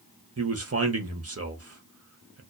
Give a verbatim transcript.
he was finding himself